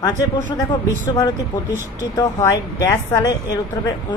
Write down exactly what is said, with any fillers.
পাঁচের প্রশ্ন দেখো, বিশ্বভারতী প্রতিষ্ঠিত হয় ড্যাশ সালে? এর উত্তর হবে